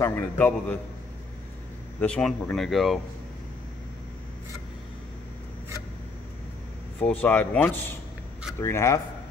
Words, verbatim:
I'm going to double the this one. We're going to go full side once, three and a half.